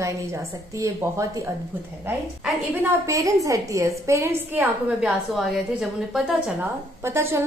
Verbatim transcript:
नहीं जा सकती, ये बहुत ही अद्भुत है, right. And even our parents had tears, parents की आंखों में भी आंसू आ गए थे जब उन्हें पता चला पता चला